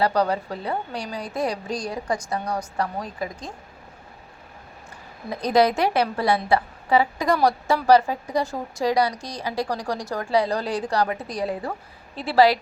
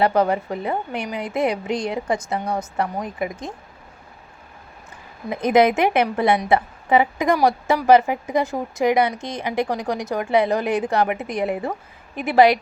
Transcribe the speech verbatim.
చాలా పవర్ఫుల్. మేమైతే every year ఖచ్చితంగా వస్తాము ఇక్కడికి. ఇదైతే టెంపుల్ అంతా కరెక్ట్గా మొత్తం పర్ఫెక్ట్గా షూట్ చేయడానికి అంటే కొన్ని కొన్ని చోట్ల ఎలో లేదు కాబట్టి తీయలేదు. ఇది బయట